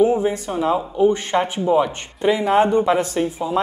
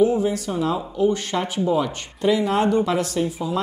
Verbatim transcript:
convencional ou chatbot, treinado para ser informativo